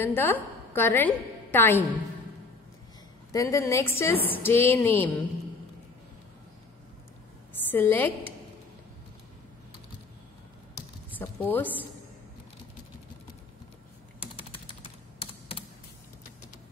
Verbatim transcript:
in the current time. Then the next is day name. Select, suppose